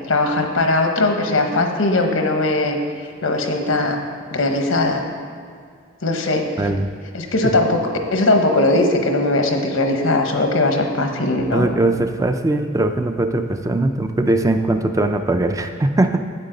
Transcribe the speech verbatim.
trabajar para otro, aunque sea fácil y aunque no me, no me sienta realizada. No sé. Bueno, Es que eso tampoco, eso tampoco lo dice, que no me voy a sentir realizada, solo que va a ser fácil, todo que ¿no? va a ser fácil, trabajando para otra persona, tampoco te dicen cuánto te van a pagar.